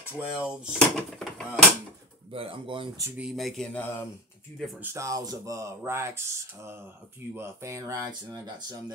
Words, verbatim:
twelves, um, but I'm going to be making um, a few different styles of uh, racks, uh, a few uh, fan racks, and I got some that